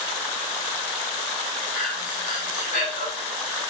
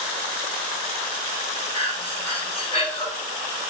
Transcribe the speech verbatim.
(no speech)